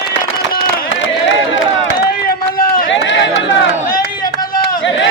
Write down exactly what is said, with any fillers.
Hey,